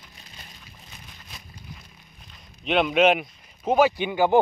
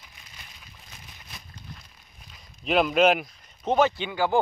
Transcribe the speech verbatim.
อยู่ลำเดินผู้บ่กินกับบ่